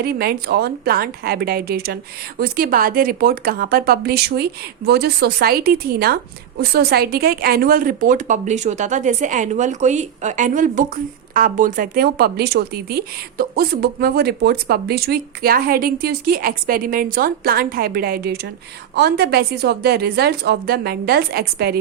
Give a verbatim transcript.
Experiments on plant hybridisation. उसके बाद ये रिपोर्ट कहाँ पर पब्लिश हुई, वो जो सोसाइटी थी ना, उस सोसाइटी का एक एनुअल रिपोर्ट पब्लिश होता था, जैसे एनुअल कोई एनुअल बुक आप बोल सकते हैं, वो पब्लिश होती थी। तो उस बुक में वो रिपोर्ट्स पब्लिश हुई। क्या हेडिंग थी उसकी, experiments on plant hybridisation on the basis of the results of the Mendel's experiment.